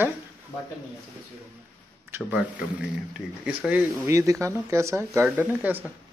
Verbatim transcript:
है? बॉटम नहीं है, अच्छा बॉटम नहीं है, ठीक है। इसका ये वी दिखाना कैसा है, गार्डन है कैसा?